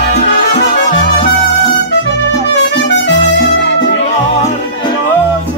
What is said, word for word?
(no speech)